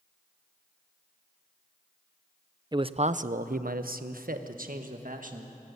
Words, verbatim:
It was possible he might have seen fit to change the fashion.